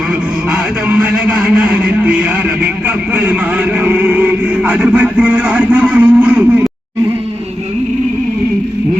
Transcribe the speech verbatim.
ആദം മല കാണാനെത്തിയ അറബിക്കപ്പൽ മാറും അത് പറ്റിയ